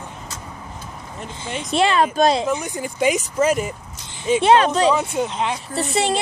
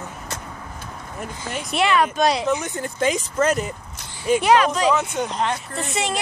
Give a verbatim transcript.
And if they yeah, it, but but listen, if they spread it, it yeah, goes on to hackers. The thing